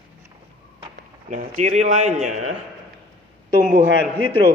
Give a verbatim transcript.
Nah, ciri lainnya tumbuhan hidro